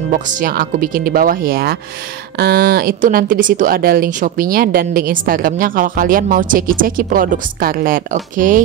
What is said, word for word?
box yang aku bikin di bawah ya. Uh, itu nanti di situ ada link Shopee-nya dan link Instagram-nya kalau kalian mau ceki-ceki produk Scarlett. Oke. Okay?